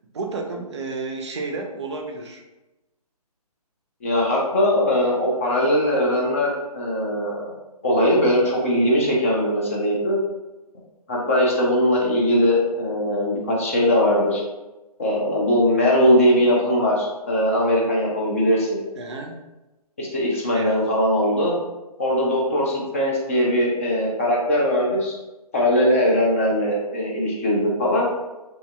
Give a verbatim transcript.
Bu takım e, şeyler olabilir. Ya hatta e, o paralel evrenler e, olayı benim çok ilgimi çeken bir meseleydi. Hatta işte bununla ilgili e, birkaç şey de vardır. E, Bu Marvel diye bir yapım var. E, Amerikan yapımı bilirsin. Aha, İşte X-Men'lerin evet. falan oldu. Orada Doktor Strange diye bir e, karakter vardır. Paralel evrenlerle e, ilişkilidir falan.